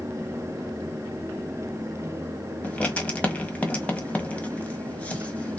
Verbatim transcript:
(no speech)